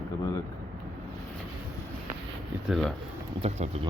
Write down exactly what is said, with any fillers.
kabelek i tyle. I tak to wygląda.